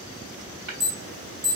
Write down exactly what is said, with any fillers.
(no speech)